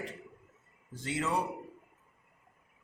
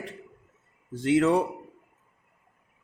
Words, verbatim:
zero